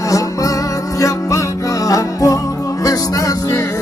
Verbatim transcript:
Μάτια παγαπώ μες στα